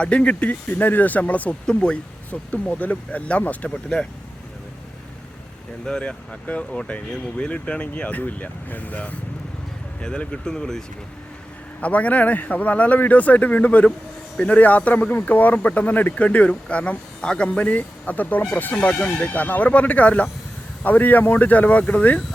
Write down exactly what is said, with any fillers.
അടിയും കിട്ടി. പിന്നെ അതിന് ശേഷം നമ്മളെ സ്വത്തും പോയി, സ്വത്തും മുതലും എല്ലാം നഷ്ടപ്പെട്ടു അല്ലേ. എന്താ പറയാ, ഒക്കെ ഓട്ടെ, ഇനി മൊബൈൽ കിട്ടുകയാണെങ്കിൽ അതുമില്ല, എന്താ ഏതായാലും കിട്ടുമെന്ന് പ്രതീക്ഷിക്കും. അപ്പോൾ അങ്ങനെയാണ്. അപ്പോൾ നല്ല നല്ല വീഡിയോസായിട്ട് വീണ്ടും വരും. പിന്നെ ഒരു യാത്ര നമുക്ക് മിക്കവാറും പെട്ടെന്ന് തന്നെ എടുക്കേണ്ടി വരും. കാരണം ആ കമ്പനി അത്രത്തോളം പ്രശ്നം ഉണ്ടാക്കുന്നുണ്ട്. കാരണം അവരെ പറഞ്ഞിട്ട് കാര്യമില്ല, അവർ ഈ എമൗണ്ട് ചിലവാക്കുന്നത്